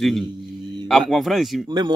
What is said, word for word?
Zini. I'm one friend.